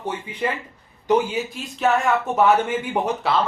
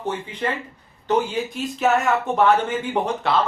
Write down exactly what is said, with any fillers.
Coefficient. तो ये चीज क्या है, आपको बाद में भी बहुत काम